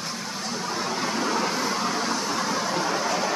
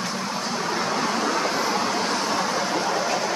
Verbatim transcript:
(no speech)